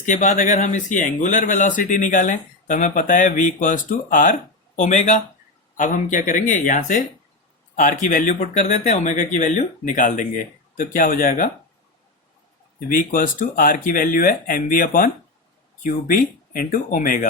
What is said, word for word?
इसके बाद अगर हम इसकी एंगुलर वेलोसिटी निकालें तो हमें पता है v equals to are omega. अब हम क्या करेंगे, यहां से r की वैल्यू पुट कर देते हैं, ओमेगा की वैल्यू निकाल देंगे। तो क्या हो जाएगा, v इक्वल्स टू आर की वैल्यू है M we upon Q B into omega.